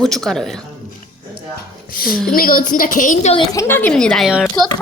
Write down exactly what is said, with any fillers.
고춧가루예요. 음. 근데 이거 진짜 개인적인 생각입니다. 그렇다면